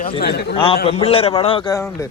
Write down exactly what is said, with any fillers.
ആ പെൺപിള്ളേരെ പടമൊക്കെ ഉണ്ട്.